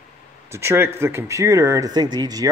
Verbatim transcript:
to trick the computer to think the E G R